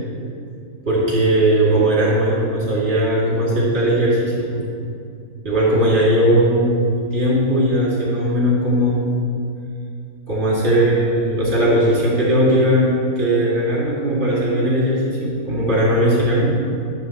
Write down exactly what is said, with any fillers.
porque yo como era nuevo, no sabía cómo hacer tal ejercicio. Igual como ya llevo tiempo, ya sé más o menos cómo, cómo hacer el, o sea, la posición que tengo que, que agarrarme como para hacer bien el ejercicio, como para no lesionarme.